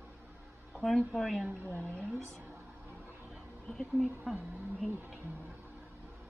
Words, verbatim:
Corn pa yan guys. Bakit may pang? May itim.